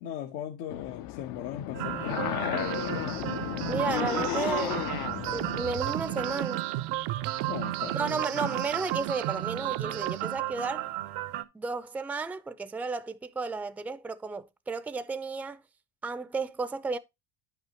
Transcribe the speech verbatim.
No, ¿cuánto se demoran en pasar por allá? Mira, realmente menos de una semana. No, no, no, no, menos de quince días, perdón, menos de quince días. Yo pensaba que iba a dar dos semanas, porque eso era lo típico de las anteriores, pero como creo que ya tenía antes cosas que había